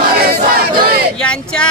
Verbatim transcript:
यांच्या